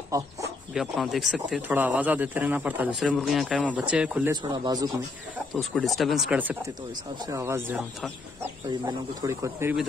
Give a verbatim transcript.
भी आप देख सकते हैं, थोड़ा आवाज़ देते रहना पड़ता है। दूसरे मुर्गे यहाँ कायम बच्चे खुले थोड़ा बाजुक में, तो उसको डिस्टर्बेंस कर सकते, तो इस हिसाब से आवाज़ दे रहा था। तो ये मैंने को थोड़ी कोतमीर भी